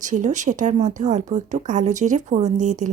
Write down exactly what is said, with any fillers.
ছিল সেটার মধ্যে অল্প একটু কালো জিরে ফোড়ন দিয়ে দিলাম।